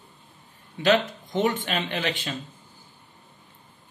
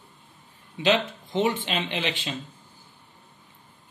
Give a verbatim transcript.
that holds an election.